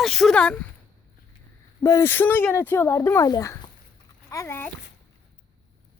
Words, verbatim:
Şuradan böyle şunu yönetiyorlar değil mi Ali? Evet.